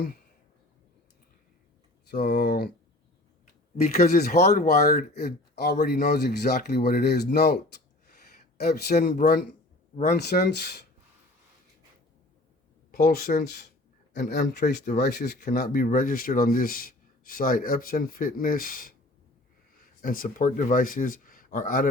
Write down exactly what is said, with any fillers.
So, because it's hardwired, it already knows exactly what it is. Note, Epson Run, RunSense, PulseSense, and M-Trace devices cannot be registered on this site. Epson Fitness and support devices are out of